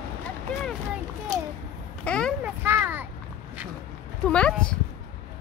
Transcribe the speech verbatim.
Up there is right there. Huh? Too much hot. Too much?